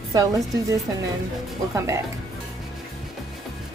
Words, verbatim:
So let's do this and then we'll come back.